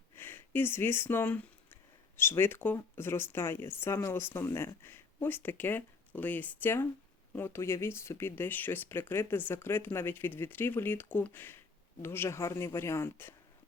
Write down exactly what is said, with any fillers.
І, звісно, швидко зростає. Саме основне. Ось таке листя. От уявіть собі, десь щось прикрите, закрите навіть від вітрів влітку. Дуже гарний варіант.